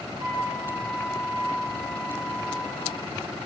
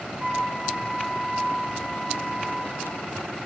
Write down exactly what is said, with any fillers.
(no speech)